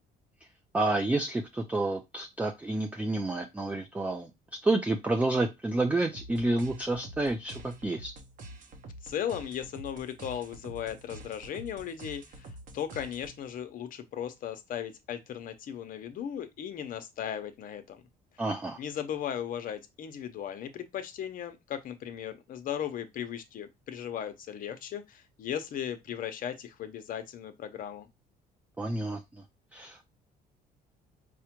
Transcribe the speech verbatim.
А если кто-то вот так и не принимает новый ритуал, стоит ли продолжать предлагать или лучше оставить все как есть? В целом, если новый ритуал вызывает раздражение у людей, то, конечно же, лучше просто оставить альтернативу на виду и не настаивать на этом. Ага, Не забывая уважать индивидуальные предпочтения, как, например, здоровые привычки приживаются легче, если превращать их в обязательную программу. понятно.